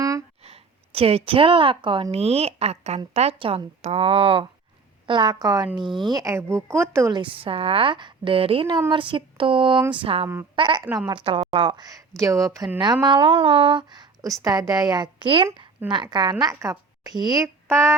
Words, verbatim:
Jajal lakoni akan ta contoh. Lakoni e buku tulisa dari nomor situng sampai nomor telo. Jawab hena malolo. Ustadzah yakin nak kanak kepipa.